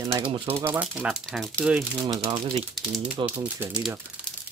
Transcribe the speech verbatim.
Hiện nay có một số các bác đặt hàng tươi nhưng mà do cái dịch thì chúng tôi không chuyển đi được.